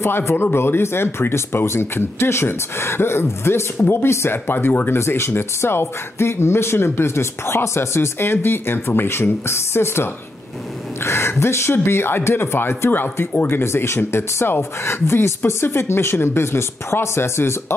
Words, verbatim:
five vulnerabilities and predisposing conditions. Uh, this will be set by the organization itself, the mission and business processes, and the information system. This should be identified throughout the organization itself, the specific mission and business processes